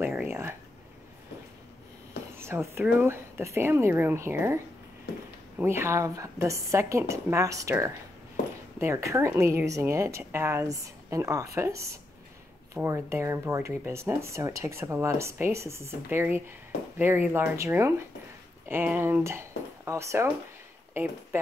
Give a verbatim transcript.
area. So through the family room here, we have the second master. They are currently using it as an office for their embroidery business, so it takes up a lot of space. This is a very, very large room, and also a